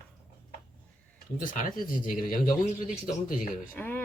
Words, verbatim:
তুমি তো সারাতে জেগে রয়েছে, আমি যখন একটু দেখছি তখন তো জেগে রয়েছে।